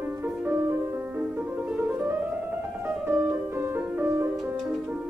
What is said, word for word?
(no speech)